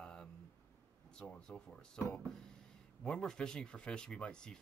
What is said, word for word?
um, so on and so forth. So when we're fishing for fish, we might see